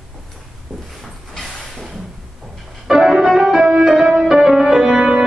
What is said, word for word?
(no speech)